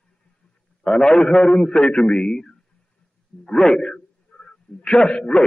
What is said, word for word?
And I heard him say to me, great, just great.